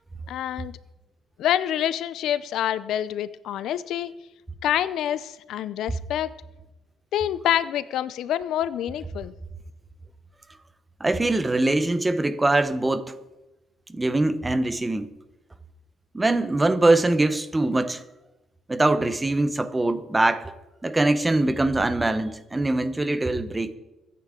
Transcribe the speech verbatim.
And when relationships are built with honesty, kindness, and respect, the impact becomes even more meaningful. I feel relationship requires both giving and receiving. When one person gives too much without receiving support back, the connection becomes unbalanced and eventually it will break.